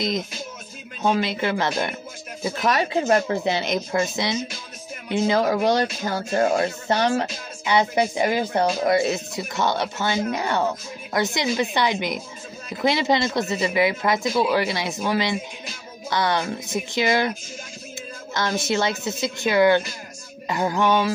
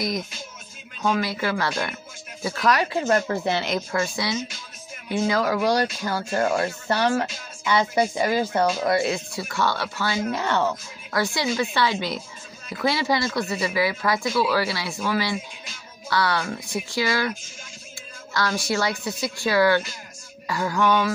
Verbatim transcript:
The homemaker mother. The card could represent a person you know, a ruler, counter, or some aspects of yourself, or is to call upon now, or sitting beside me. The Queen of Pentacles is a very practical, organized woman. Um, secure. Um, she likes to secure her home.